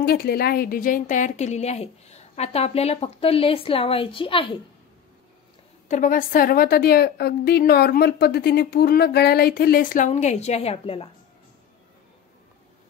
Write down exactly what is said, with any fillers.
घेतलेला आहे, डिझाईन तयार केलेली आहे। आता आपल्याला फक्त लेस लावायची आहे। तर बघा सर्वात आधी अगदी नॉर्मल पद्धतीने पूर्ण गळ्याला इथे लेस लावून घ्यायची आहे आपल्याला।